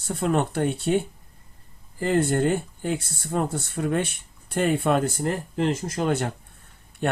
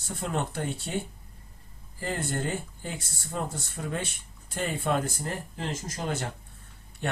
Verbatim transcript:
sıfır nokta iki e üzeri eksi sıfır nokta sıfır beş t ifadesine dönüşmüş olacak.